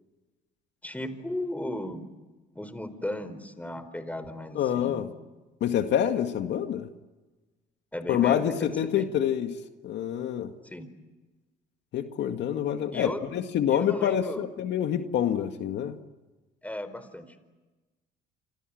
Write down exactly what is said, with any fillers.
Tipo os Mutantes, né? Uma pegada mais assim. Ah, mas é velha essa banda? É bem velha, Formada em década de setenta e setenta. três. Ah, Sim. recordando, vale a- E É, por eu, esse e eu nome não parece lembro. até meio riponga, assim, né? É, bastante.